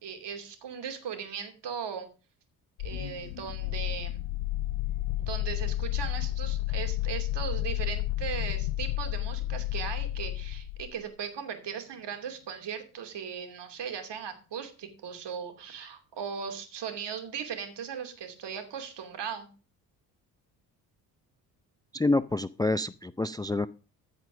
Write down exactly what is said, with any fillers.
eh, es como un descubrimiento eh, donde, donde se escuchan estos, est, estos diferentes tipos de músicas que hay, que, y que se puede convertir hasta en grandes conciertos, y no sé, ya sean acústicos o, o sonidos diferentes a los que estoy acostumbrado. Sí, no, por supuesto, por supuesto, ser